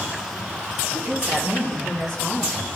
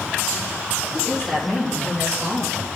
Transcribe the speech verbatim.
What is that mean in this phone?